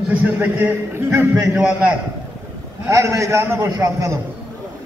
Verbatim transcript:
Dışındaki tüm pehlivanlar her meydanı boşaltalım.